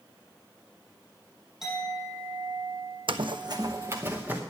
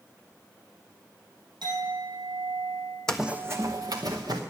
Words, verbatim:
(no speech)